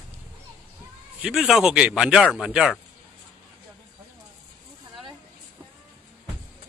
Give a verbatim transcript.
基本上好给，慢点儿，慢点儿。